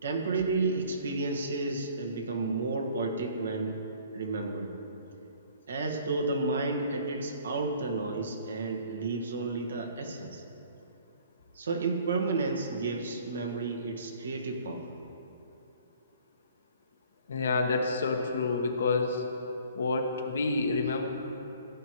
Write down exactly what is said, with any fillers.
Temporary experiences uh, become more poetic when remembered, as though the mind edits out the noise and leaves only the essence. So impermanence gives memory its creative power. Yeah, that's so true because what we remember